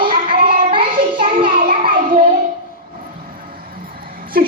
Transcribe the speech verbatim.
आपल्याला पण शिक्षण घ्यायला पाहिजे.